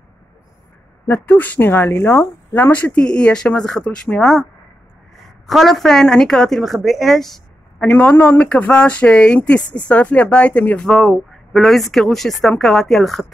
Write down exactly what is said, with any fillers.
נטוש נראה לי, לא? למה שתהיי השם הזה חתול שמירה? בכל אופן, אני קראתי למכבי אש, אני מאוד מאוד מקווה שאם תשרף לי הבית הם יבואו ולא יזכרו שסתם קראתי על חתול.